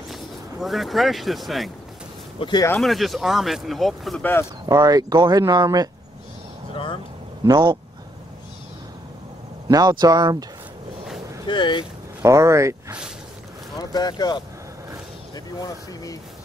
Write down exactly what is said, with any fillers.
we're gonna crash this thing. Okay, I'm gonna just arm it and hope for the best. All right, go ahead and arm it. Is it armed? No. Now it's armed. Okay. All right. I want to back up. Maybe you want to see me